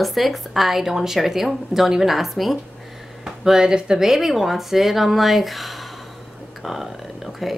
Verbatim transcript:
Six, I don't want to share with you. Don't even ask me. But if the baby wants it, I'm like, God, okay.